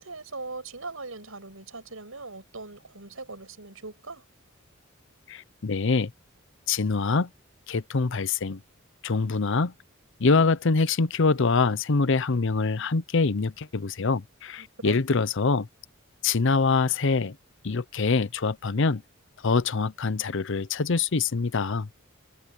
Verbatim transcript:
사이트에서 진화 관련 자료를 찾으려면 어떤 검색어를 쓰면 좋을까? 네, 진화, 계통 발생, 종분화, 이와 같은 핵심 키워드와 생물의 학명을 함께 입력해 보세요. 그래. 예를 들어서 진화와 새 이렇게 조합하면 더 정확한 자료를 찾을 수 있습니다.